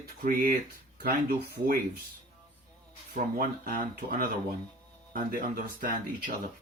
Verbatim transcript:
create kind of waves from one ant to another one, and they understand each other.